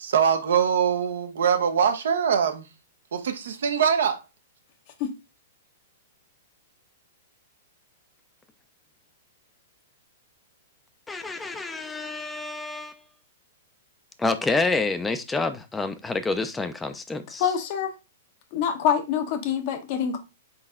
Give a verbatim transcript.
So I'll go grab a washer. Um, we'll fix this thing right up. Okay, nice job. Um, how'd it go this time, Constance? Closer. Not quite, no cookie, but getting close.